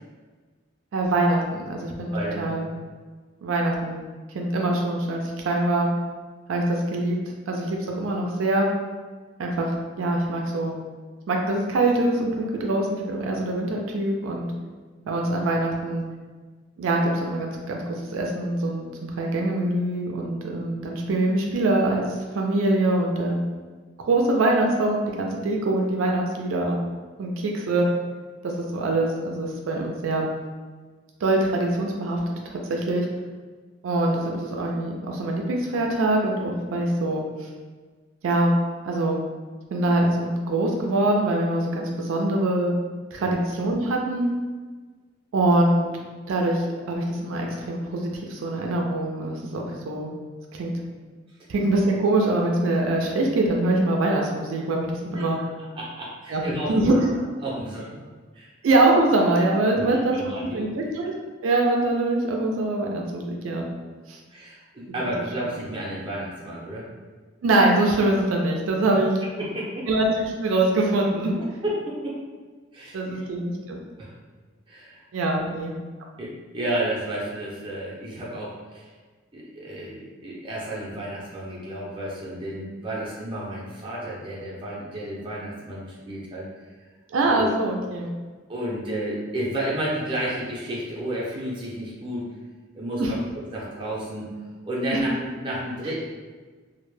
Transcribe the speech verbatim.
Äh, Weihnachten. Also, ich bin total Weihnachten-Kind immer schon. Schon als ich klein war, habe ich das geliebt. Also, ich liebe es auch immer noch sehr. Einfach, ja, ich mag so ich mag, dass es kalt ist und dunkel draußen. Ich bin auch eher so der Wintertyp und bei uns an Weihnachten, ja, gibt's auch immer ganz ganz großes Essen, so 'n so 'n Drei-Gänge-Menü und, ähm, dann spielen wir Spiele als Familie und, ähm, große Weihnachtsbaum, die ganze Deko und die Weihnachtslieder und Kekse. Das ist so alles also, das ist bei uns sehr doll traditionsbehaftet tatsächlich. Und deshalb ist es auch irgendwie auch so mein Lieblingsfeiertag und auch weil ich so ja, also, ich bin da halt so groß geworden, weil wir immer so ganz besondere Traditionen hatten. Und dadurch habe ich das immer extrem positiv so in Erinnerung. Und das ist auch so es klingt klingt 'n bisschen komisch, aber wenn's mir, äh, schlecht geht, dann höre ich immer Weihnachtsmusik, weil mich das dann immer ja Und auch im Sommer auch im Sommer. Ja, auch im Sommer, ja, weil weil das so klingt wirklich ja, und dann höre ich auch im Sommer Weihnachtsmusik, ja. Aber du glaubst nicht mehr an den Weihnachtsmann, oder? Nein, so schlimm ist es dann nicht. Das habe ich relativ früh rausgefunden dass es den nicht gibt. Ja, ne. J ja, das weißt du, das, äh ich habe auch, äh, äh, erst an den Weihnachtsmann geglaubt, weißt du, und dann war das immer mein Vater, der der Weihn der den Weihnachtsmann gespielt hat. Ah, ach U so, okay. und, äh, es war immer die gleiche Geschichte: „Oh, er fühlt sich nicht gut, er muss mal kurz nach draußen.“ Und dann nach dem nach dem dritten